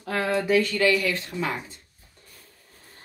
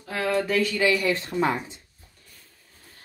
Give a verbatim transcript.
uh, Desiree heeft gemaakt.